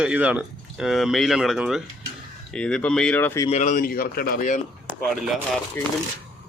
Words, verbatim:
ഇതാണ് മെയിലാണ് കിടക്കുന്നത്. ഇതിപ്പോൾ മെയിലാണോ ഫീമെയിലാണോ എന്ന് എനിക്ക് കറക്റ്റായിട്ട് അറിയാൻ പാടില്ല. ആർക്കെങ്കിലും